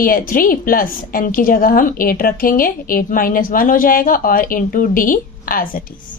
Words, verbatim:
ये three plus N की जगह हम एट रखेंगे, एट माइनस वन हो जाएगा और into D as it is.